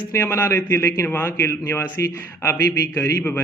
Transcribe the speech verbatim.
मना रहे थे, लेकिन वहाँ के निवासी अभी भी गरीब बने